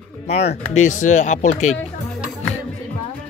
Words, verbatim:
Mar, this uh, apple cake.